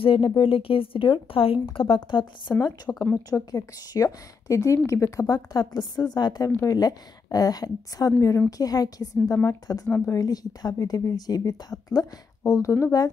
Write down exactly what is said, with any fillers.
Üzerine böyle gezdiriyorum. Tahin kabak tatlısına çok ama çok yakışıyor. Dediğim gibi kabak tatlısı zaten böyle e, sanmıyorum ki herkesin damak tadına böyle hitap edebileceği bir tatlı olduğunu ben